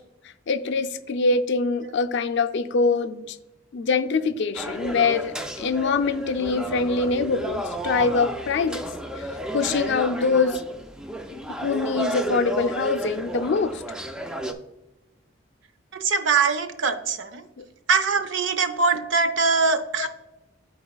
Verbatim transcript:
It risks creating a kind of eco gentrification where environmentally friendly neighborhoods drive up prices, pushing out those who needs affordable housing the most. It's a valid concern. I have read about that